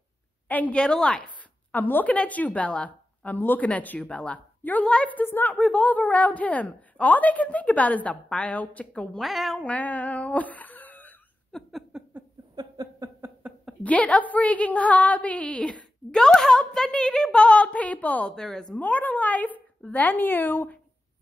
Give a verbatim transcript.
and get a life. I'm looking at you, Bella. I'm looking at you, Bella. Your life does not revolve around him. All they can think about is the bow, chicka, wow, wow. Get a freaking hobby. Go help the needy bald people. There is more to life than you.